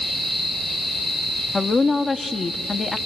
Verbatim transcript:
Harun al-Rashid and the